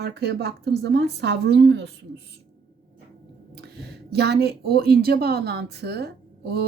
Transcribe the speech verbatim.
arkaya baktığım zaman savrulmuyorsunuz. Yani o ince bağlantı, o